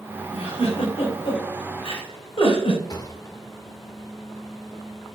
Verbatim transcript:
(no speech)